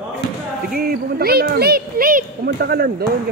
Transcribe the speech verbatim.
Sige, pumunta ka lang. Late, late, late. Pumunta ka lang doon.